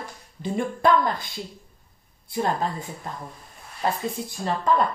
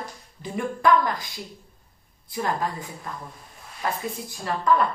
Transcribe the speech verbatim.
de ne pas marcher sur la base de cette parole. Parce que si tu n'as pas la